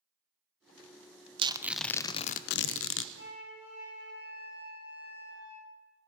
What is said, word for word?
(no speech)